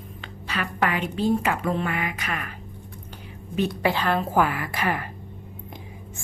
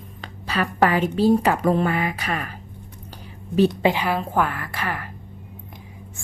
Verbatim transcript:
พับปลายริบบิ้นกลับลงมาค่ะบิดไปทางขวาค่ะ